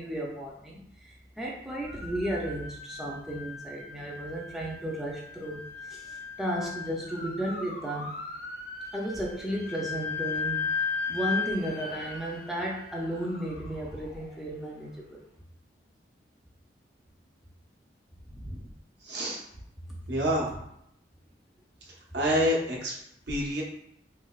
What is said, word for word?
a morning. I had quite rearranged something inside me. I wasn't trying to rush through tasks just to be done with them. I was actually present doing one thing at a time, and that alone made me everything feel manageable. Yeah, I experience.